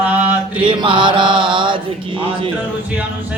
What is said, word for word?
महाराज की जय। ऋषि अनुसार